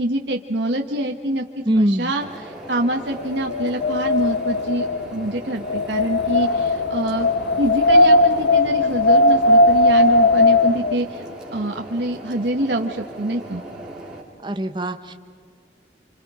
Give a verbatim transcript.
ही जी technology आहे ती नक्कीच हं. अशा कामासाठी ना आपल्याला फार महत्त्वाची म्हणजे ठरते. कारण की अ, फिजिकली आपण तिथे जरी हजर नसलो तरी या रूपाने आपण तिथे अ, आपली हजेरी लावू शकतो नाही का? अरे वाह!